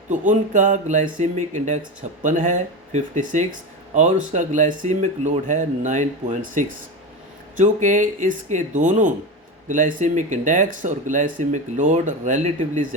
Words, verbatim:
तो उनका glycaemic index छप्पन है छप्पन और उसका ग्लाइसेमिक लोड है नौ पॉइंट सिक्स। चूँकि इसके दोनों ग्लाइसेमिक इंडेक्स और ग्लाइसेमिक लोड रिलेटिवली